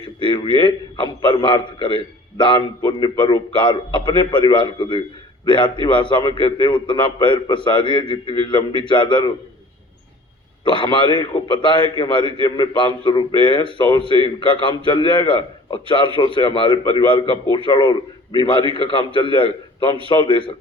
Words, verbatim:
देखते हुए हम परमार्थ करें, दान पुण्य परोपकार अपने परिवार को दे। देहाती भाषा में कहते हैं उतना पैर पसारिए जितनी लंबी चादर हो। तो हमारे को पता है कि हमारी जेब में पांच सौ रुपए है, सौ से इनका काम चल जाएगा और चार सौ से हमारे परिवार का पोषण और बीमारी का काम चल जाएगा, तो हम सौ दे सकते